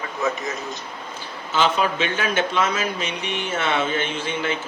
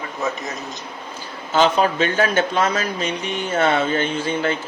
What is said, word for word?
what you are using? Uh, for build and deployment, mainly uh, we are using like